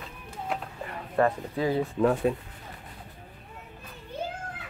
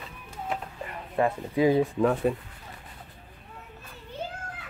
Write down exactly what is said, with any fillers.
Fast and the Furious, nothing.